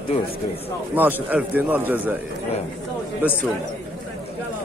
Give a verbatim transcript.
دوز دوز اثناش ألف دينار جزائري بالسوم.